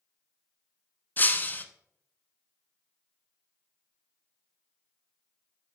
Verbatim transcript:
(no speech)